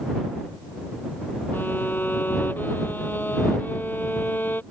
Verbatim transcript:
(no speech)